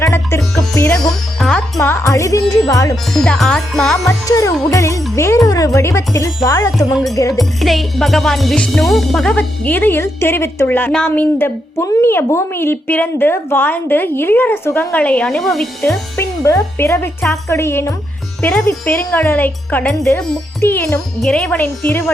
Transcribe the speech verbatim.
மரணத்திற்கு பிறகும் ஆத்மா அழிவின்றி வாழும். இந்த ஆத்மா மற்றொரு உடலில் வேறொரு வடிவத்தில் வாழ துவங்குகிறது. இதை பகவான் விஷ்ணு பகவத்கீதையில் தெரிவித்துள்ளார். நாம் இந்த புண்ணிய பூமியில் பிறந்து வாழ்ந்து இல்லற சுகங்களை அனுபவித்து பின்பு பிறவி சாக்கடு எனும் பிறவி பெருங்கடலை கடந்து முக்தி எனும் இறைவனின் திருவடி